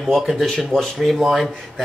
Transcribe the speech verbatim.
More condition, more streamlined.